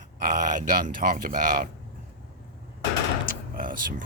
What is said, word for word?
I done talked about uh, some